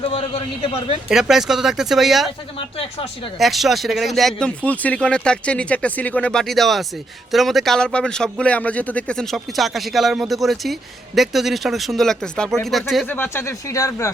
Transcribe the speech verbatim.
ব্যবহার করে নিতে পারবেন। এটা প্রাইস কত থাকতেছে ভাইয়া? মাত্র একশো আশি টাকা। একশো আশি টাকা কিন্তু একদম ফুল সিলিকনের থাকছে, নিচে একটা সিলিকনের বাটি দেওয়া আছে। তো এর মধ্যে কালার পাবেন সবগুলোই, আমরা যেহেতু দেখতেছেন সবকিছু আকাশি কালারের মধ্যে করেছি, দেখতেও জিনিসটা অনেক সুন্দর লাগতেছে। তারপর কি থাকছে? বাচ্চাদের ফিডার ব্রাশ,